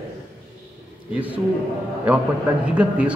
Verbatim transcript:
Isso é uma quantidade gigantesca.